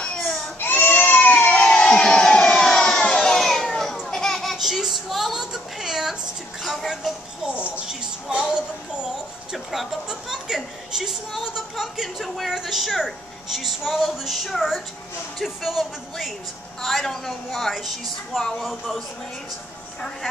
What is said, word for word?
She swallowed the pants to cover the pole. She swallowed the pole to prop up the pumpkin. She swallowed the pumpkin to wear the shirt. She swallowed the shirt to fill it with leaves. I don't know why she swallowed those leaves. Perhaps